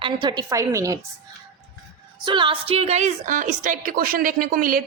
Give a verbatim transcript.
And thirty five minutes. So last year guys इस type के question देखने को मिले